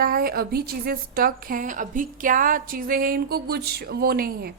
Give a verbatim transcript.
है, अभी चीज़ें स्टक हैं, अभी क्या चीज़ें हैं इनको कुछ वो नहीं है।